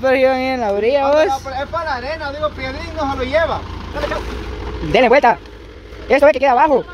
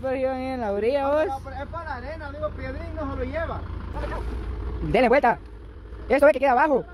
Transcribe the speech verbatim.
Pero en la orilla, vos. Es para la arena, digo, Piedrín no se lo lleva. Dale vuelta. Eso es que queda abajo.